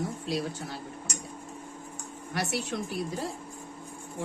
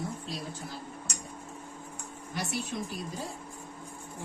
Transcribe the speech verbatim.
Flavour ಚೆನ್ನಾಗಿ ಬಿಟ್ಕೊಂಡಿದೆ. ಹಸಿ ಶುಂಠಿ ಇದ್ರೆ